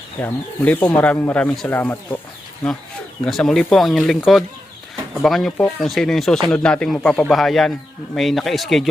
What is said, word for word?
Kaya muli po maraming maraming salamat po, no? Hanggang sa muli po ang inyong lingkod. Abangan nyo po kung sino yung susunod nating mapapabahayan. May naka-schedule